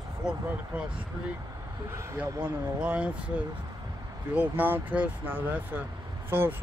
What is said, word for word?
Ford right across the street. You got one in Alliance, uh, the old Montrose. Now that's a source.